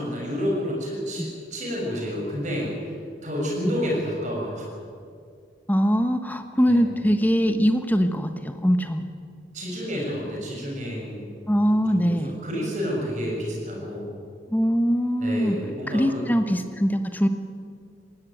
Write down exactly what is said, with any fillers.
나 유럽으로 치 치 치는 곳이에요. 근데 더 중동에 가까워요. 아 그러면은 네. 되게 이국적일 것 같아요 엄청. 지중해죠. 네 지중해 아 네. 쪽이어서 그리스랑 되게 비슷하고 어 네 뭔가 그리스랑 그런 비슷한 데가 중